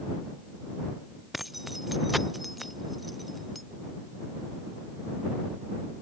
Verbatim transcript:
(no speech)